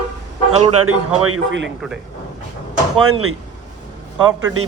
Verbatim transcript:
Hello Daddy, how are you feeling today? Finally, after D